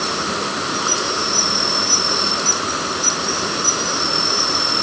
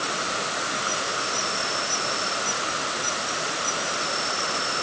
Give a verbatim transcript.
(no speech)